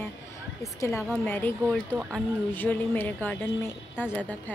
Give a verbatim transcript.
इसके अलावा मैरीगोल्ड तो अनयूजुअली मेरे गार्डन में इतना ज़्यादा